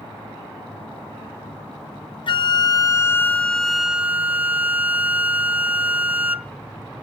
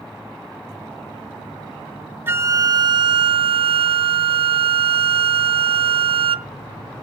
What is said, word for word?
(no speech)